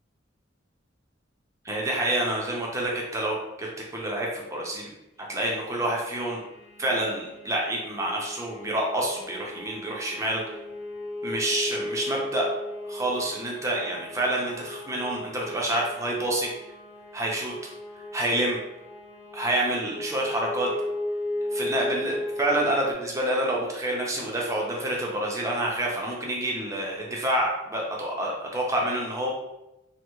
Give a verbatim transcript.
هي دي حقيقة، أنا زي ما قُلت لك أنت لو جِبت كل لعيب في البرازيل، هتلاقي إن كل واحد فيهم فعلًا لعيب مع نَفْسه، بيرقّص، بيروح يمين، بيروح شمال، مش مش مبدأ خالص إن أنت يعني فعلًا إن أنت تخاف منهم، أنت ما بتبقاش عارف هيباصي، هيشوط، هيلِم، هيعمل شوية حركات في الن بال فعلًا أنا بالنسبة لي أنا لو متخيّل نَفْسي مدافع قدّام فرقة البرازيل أنا هاخاف، أنا ممكن ييجي ال الدفاع ب أتو أتوقّع منه إن هو